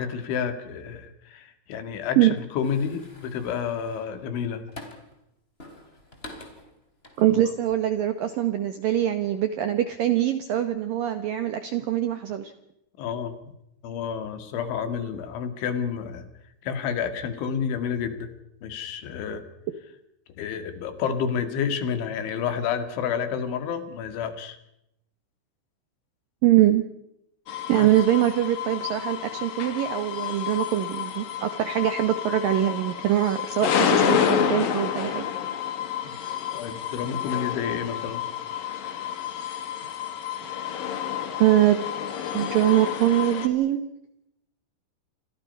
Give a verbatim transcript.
الحاجات اللي فيها ك- يعني اكشن مم. كوميدي بتبقى جميلة. كنت لسه هقول لك ذا روك اصلا بالنسبه لي يعني بيك انا بيك فان ليه بسبب ان هو بيعمل اكشن كوميدي ما حصلش. اه هو الصراحة عامل عامل كام كام حاجة اكشن كوميدي جميلة جدا. مش آه، برضه ما يتزهقش منها، يعني الواحد قاعد يتفرج عليها كذا مرة ما يزهقش. امم يعني بالنسبه لي ماي فيفورت تايب بصراحه الاكشن كوميدي او الدراما كوميدي، دي اكتر حاجه احب اتفرج عليها يعني كانوا سواء مسلسل او فيلم او اي حاجه. الدراما كوميدي زي ايه مثلا؟ آه، دراما كوميدي